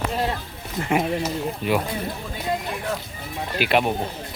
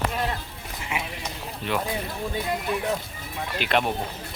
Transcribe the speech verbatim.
જો ટીકા બાપુ